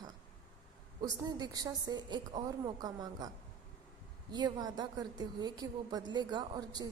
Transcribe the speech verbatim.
था। उसने दीक्षा से एक और मौका मांगा, ये वादा करते हुए कि वो बदलेगा और